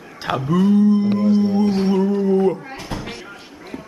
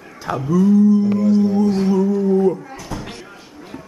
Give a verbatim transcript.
Taboo.